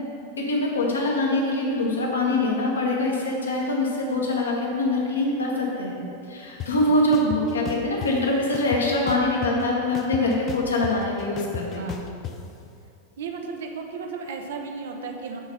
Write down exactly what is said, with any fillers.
क्योंकि हमें पोछा लगाने के लिए भी दूसरा पानी लेना पड़ेगा, इससे अच्छा है तो हम इससे पोछा लगा के अपना घर क्लीन कर सकते हैं। तो वो जो क्या कहते हैं ना, फ़िल्टर में से जो एक्स्ट्रा पानी निकलता है वो मैं अपने घर के पोछा लगाने में यूज़ करती हूँ। हाँ, ये मतलब देखो कि मतलब ऐसा भी नहीं होता कि हम